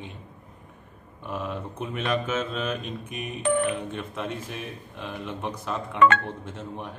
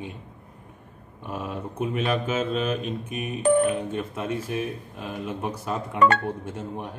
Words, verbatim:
तो कुल मिलाकर इनकी गिरफ्तारी से लगभग सात कांडों का उद्भेदन हुआ है।